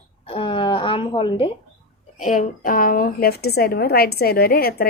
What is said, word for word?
ആം ഹോളിൻ്റെ left side മുതൽ right side വരെ എത്ര